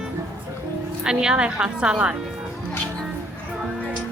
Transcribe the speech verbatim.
อันนี้อะไรคะสลัด